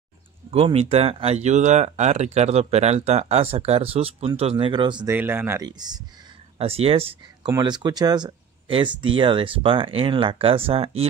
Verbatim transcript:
Gomita ayuda a Ricardo Peralta a sacar sus puntos negros de la nariz. Así es, como lo escuchas, es día de spa en la casa y